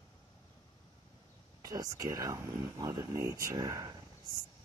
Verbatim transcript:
Just get out and Mother Nature